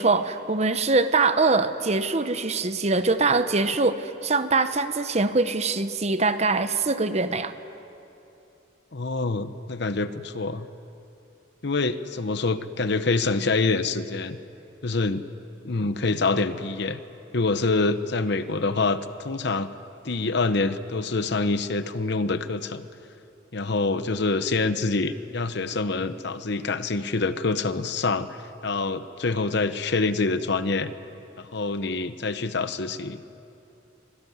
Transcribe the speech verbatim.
错，我们是大二结束就去实习了，就大二结束上大三之前会去实习，大概四个月那样。哦，那感觉不错，因为怎么说，感觉可以省下一点时间，就是嗯，可以早点毕业。如果是在美国的话，通常第一二年都是上一些通用的课程，然后就是先自己让学生们找自己感兴趣的课程上，然后最后再确定自己的专业，然后你再去找实习。